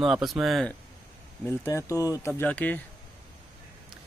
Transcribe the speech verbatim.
आपस में मिलते हैं तो तब जाके